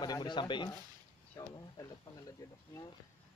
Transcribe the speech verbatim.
Ada yang mau disampaikan? Insya Allah tahun depan ada jodohnya.